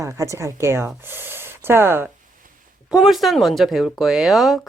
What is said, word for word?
자, 같이 갈게요. 자, 포물선 먼저 배울 거예요.